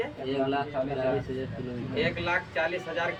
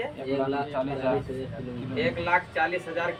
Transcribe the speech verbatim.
एक लाख चालीस हजार किलो एक लाख चालीस हजार